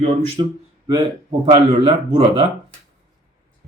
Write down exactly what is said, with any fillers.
görmüştüm ve hoparlörler burada.